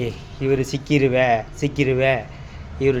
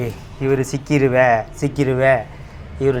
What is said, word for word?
இவர் சிக்கிருவே சிக்கிருவே இவர்